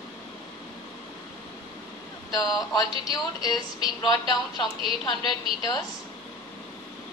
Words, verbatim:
The altitude is being brought down from eight hundred meters